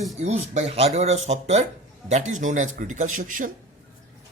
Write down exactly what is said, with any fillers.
is used by hardware or software that is known as critical section.